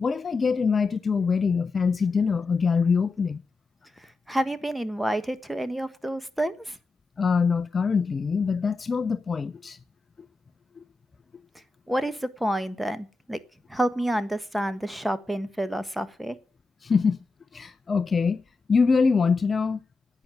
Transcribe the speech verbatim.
What if I get invited to a wedding, a fancy dinner, a gallery opening? Have you been invited to any of those things? Uh, not currently, but that's not the point. What is the point then? Like, help me understand the shopping philosophy. Okay, you really want to know?